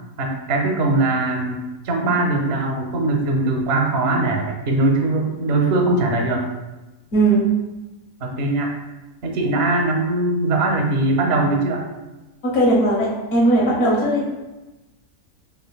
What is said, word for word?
À, cái cuối cùng là trong ba từ nào không được dùng từ quá khó để khiến đối phương đối phương không trả lời được. Ừ. Ok nha. Thế chị đã nắm rõ rồi thì bắt đầu với chưa? Ok, được rồi đấy. Em có thể bắt đầu trước đi.